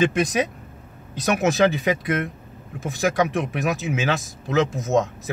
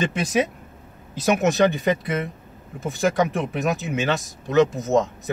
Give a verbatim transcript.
Les P C, ils sont conscients du fait que le professeur Kamto représente une menace pour leur pouvoir.